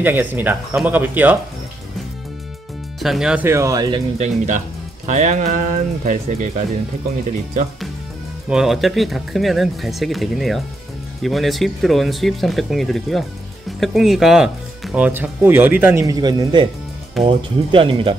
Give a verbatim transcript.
장이었습니다. 넘어가 볼게요. 자, 안녕하세요, 알량윤장입니다. 다양한 발색을 가진 태꺼기들이 있죠. 뭐 어차피 다 크면은 발색이 되긴 해요. 이번에 수입 들어온 수입산 태꺼기들이고요. 태꺼기가 어, 작고 여리단 이미지가 있는데 어, 절대 아닙니다.